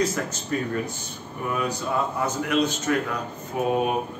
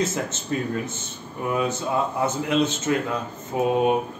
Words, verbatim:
This experience was uh, as an illustrator for